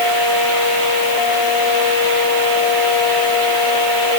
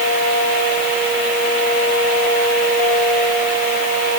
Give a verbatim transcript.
(no speech)